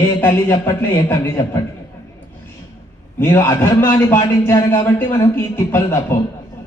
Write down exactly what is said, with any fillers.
ఏ తల్లి చెప్పట్లే, ఏ తండ్రి చెప్పట్లే. మీరు అధర్మాన్ని పాటించారు కాబట్టి మనకి తిప్పలు తప్పవు.